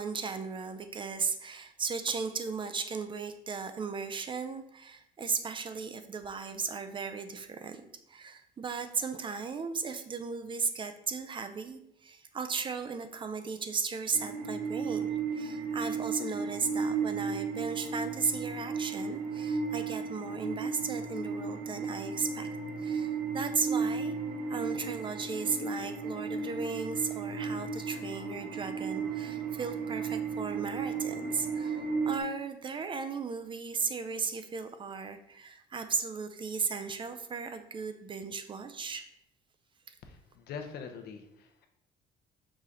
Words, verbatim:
one genre because switching too much can break the immersion, especially if the vibes are very different. But sometimes, if the movies get too heavy, I'll throw in a comedy just to reset my brain. I've also noticed that when I binge fantasy or action, I get more invested in the world than I expect. That's why um, trilogies like Lord of the Rings or How to Train Your Dragon feel perfect for marathons. Are there any movie series you feel are absolutely essential for a good binge watch? Definitely.